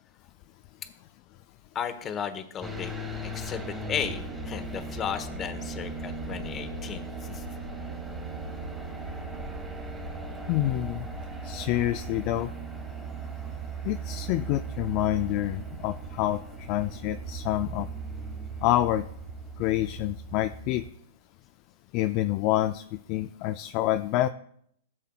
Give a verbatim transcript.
Archaeological dig. Exhibit A. The Floss Den circa twenty eighteen. Hmm. Seriously though, it's a good reminder of how transient some of our creations might be, even ones we think are so advanced.